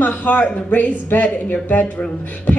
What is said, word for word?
My heart in the raised bed in your bedroom.